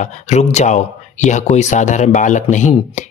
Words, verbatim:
रुक जाओ, यह कोई साधारण बालक नहीं,